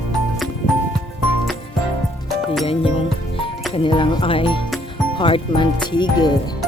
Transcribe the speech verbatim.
Ayan yung kanilang ay heart mantiga.